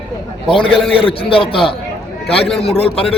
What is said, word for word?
పవన్ కళ్యాణ్ గారు వచ్చిన తర్వాత కాకినాడ మూడు రోజులు పర్యటన